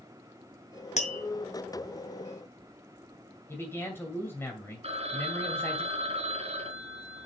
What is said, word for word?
He began to lose memory, memory of his identity.